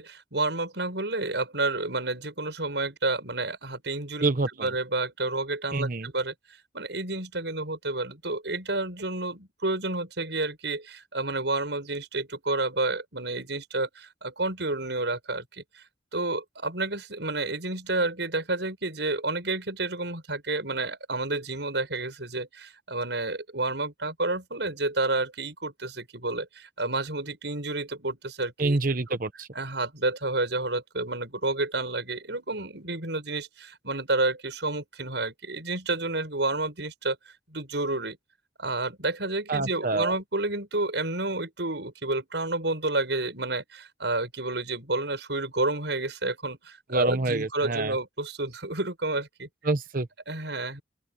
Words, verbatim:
Warm up না করলে আপনার মানে যেকোনো সময় একটা মানে হাতে ইনজুরি হতে দুর্ঘটনা। পারে বা একটা রগে টান হুম, হুম। লাগতে পারে। মানে এই জিনিসটা কিন্তু হতে পারে। তো এটার জন্য প্রয়োজন হচ্ছে গিয়ে আরকি আ মানে ওয়ার্ম আপ জিনিসটা একটু করা বা মানে এই জিনিসটা আ কন্টিনিউ রাখা আরকি। তো আপনার কাছে মানে এই জিনিসটা আরকি দেখা যায় কি যে অনেকের ক্ষেত্রে এরকম থাকে মানে আমাদের জিমও দেখা গেছে যে আ মানে ওয়ার্ম আপ না করার ফলে যে তারা আরকি ই করতেছে কি বলে আ মাঝেমধ্যে একটু ইনজুরিতে পড়তেছে আরকি। একটু ইনজুরিতে পড়ছে। আ হাত ব্যথা হয়ে যায় হঠাৎ করে মানে রগে টান লাগে। এরকম বিভিন্ন জিনিস মানে তারা আরকি সম্মুখীন হয় আরকি। এই জিনিসটার জন্য আরকি ওয়ার্ম আপ জিনিসটা একটু জরুরি। আর দেখা যায় কি যে আচ্ছা। ওয়ার্ম আপ করলে কিন্তু এমনিও একটু কি বলে প্রাণবন্ত লাগে। মানে আ কি বলে ওই যে বলে না শরীর গরম হয়ে গেছে এখন আ গরম হয়ে জিম গেছে। করার জন্য হ্যাঁ, প্রস্তুত ওইরকম আরকি। প্রস্তুত। হ্যাঁ।